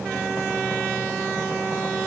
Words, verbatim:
(no speech)